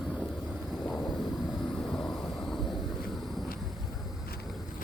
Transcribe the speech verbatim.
(no speech)